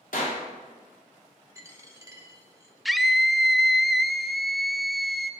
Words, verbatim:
(no speech)